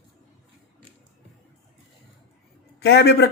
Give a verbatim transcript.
કયા બે પ્રકાર